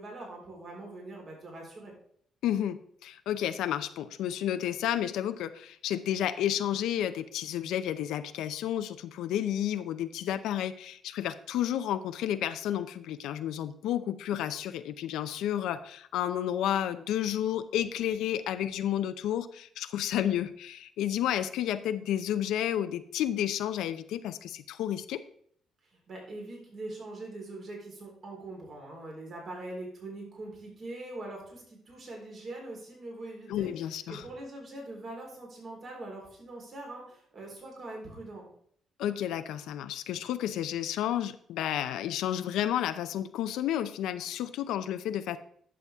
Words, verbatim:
valeur, hein, pour vraiment venir, bah, te rassurer. Mmh. OK, ça marche. Bon, je me suis noté ça, mais je t'avoue que j'ai déjà échangé, heu, des petits objets via des applications, surtout pour des livres ou des petits appareils. Je préfère toujours rencontrer les personnes en public, hein, je me sens beaucoup plus rassurée et puis bien sûr, heu, un endroit, heu, de jour, éclairé, avec du monde autour, je trouve ça mieux. Et dis-moi, est-ce qu'il y a peut-être des objets ou des types d'échanges à éviter parce que c'est trop risqué? Bah, évite d'échanger des objets qui sont encombrants, hein, les appareils électroniques compliqués ou alors tout ce qui touche à l'hygiène aussi, mieux vaut Oui, éviter. bien Et sûr. pour les objets de valeur sentimentale ou alors financière, hein, heu, sois quand même prudent. OK, d'accord, ça marche. Parce que je trouve que ces échanges, bah, ils changent vraiment la façon de consommer au final, surtout quand je le fais de fa